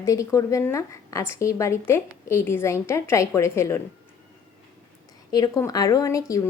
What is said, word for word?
দেরি করবেন না, আজকেই বাড়িতে এই ডিজাইনটা ট্রাই করে ফেলুন। এরকম আরও অনেক ইউনিক